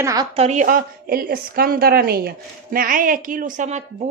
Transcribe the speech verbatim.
على الطريقة الاسكندرانية. معايا كيلو سمك بوري